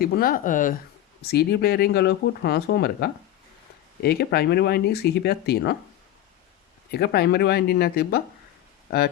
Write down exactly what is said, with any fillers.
තිබුණා C D player එකෙන් ගලවපු transformer එක. ඒකේ primary windings කිහිපයක් තියෙනවා. එක primary winding එක තිබ්බා